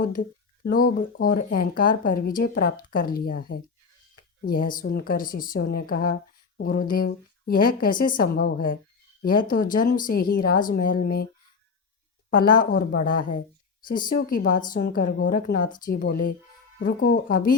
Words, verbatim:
क्रोध, लोभ और अहंकार पर विजय प्राप्त कर लिया है। यह सुनकर शिष्यों ने कहा, गुरुदेव, यह कैसे संभव है? यह तो जन्म से ही राजमहल में पला और बड़ा है। शिष्यों की बात सुनकर गोरखनाथ जी बोले, रुको, अभी